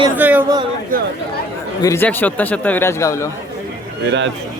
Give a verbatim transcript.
विरजाक शोधता शोधता विराज गावलो. विराज